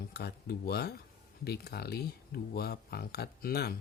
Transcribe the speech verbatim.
pangkat dua dikali dua pangkat enam.